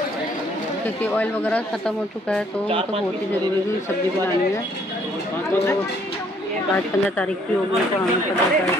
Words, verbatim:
क्योंकि ऑयल वगैरह ख़त्म हो चुका है, तो तो बहुत ही ज़रूरी भी सब्ज़ी बनानी है। तो आज पंद्रह तारीख की हो गई, तो हमें पता है